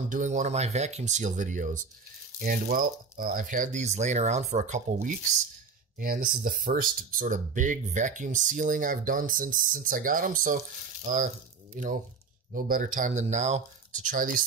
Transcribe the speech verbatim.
doing one of my vacuum seal videos. And well, uh, I've had these laying around for a couple weeks, and this is the first sort of big vacuum sealing I've done since since I got them. So, uh, you know, no better time than now to try these